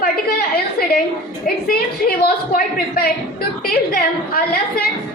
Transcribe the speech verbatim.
particular incident, it seems he was quite prepared to teach them a lesson